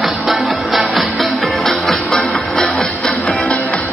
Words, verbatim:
(no speech)